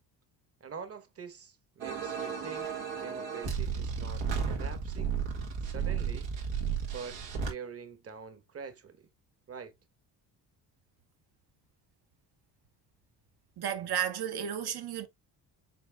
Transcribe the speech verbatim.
And all of this makes me think democracy is not collapsing suddenly, but wearing down gradually, right? That gradual erosion you